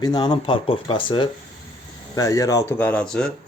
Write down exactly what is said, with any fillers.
Binanın parkovkası və yeraltı qarajı